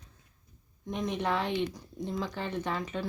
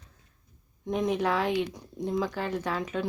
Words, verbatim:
నేను ఇలా ఈ నిమ్మకాయలు దాంట్లో